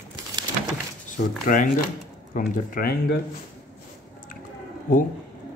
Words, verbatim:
So triangle, from the triangle O